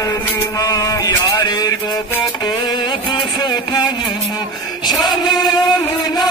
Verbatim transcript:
यारेर गो